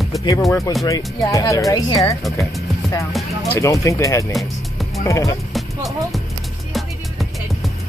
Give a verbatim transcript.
The paperwork was right? Yeah, yeah I have it right is. here. Okay. So. I don't think they had names. Well, hold.